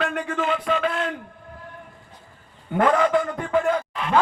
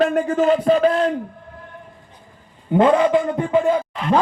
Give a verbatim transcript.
કીધું વરસાબેન મોડા તો નથી પડ્યા.